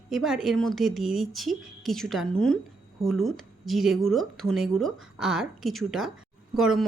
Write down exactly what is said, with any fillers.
এবার এর মধ্যে দিয়ে দিচ্ছি কিছুটা নুন, হলুদ, জিরে গুঁড়ো, ধনে গুঁড়ো আর কিছুটা গরম